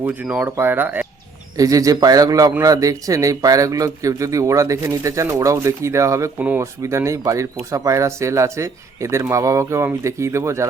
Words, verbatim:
সবুজ নর পায়রা। এই যে যে পায়রাগুলো আপনারা দেখছেন, এই পায়রাগুলো কেউ যদি ওরা দেখে নিতে চান ওরাও দেখিয়ে দেওয়া হবে, কোনো অসুবিধা নেই। বাড়ির পোষা পায়রা সেল আছে, এদের মা বাবাকেও আমি দেখিয়ে দেবো যারা